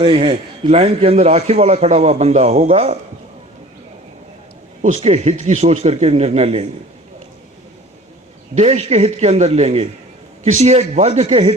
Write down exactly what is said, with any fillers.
रहे हैं, लाइन के अंदर आखिर वाला खड़ा हुआ बंदा होगा, उसके हित की सोच करके निर्णय लेंगे, देश के हित के अंदर लेंगे, किसी एक वर्ग के हित